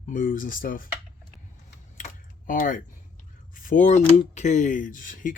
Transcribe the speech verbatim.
moves and stuff. All right, for Luke Cage, he